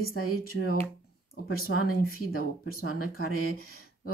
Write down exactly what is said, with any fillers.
Este aici o, o persoană infidă, o persoană care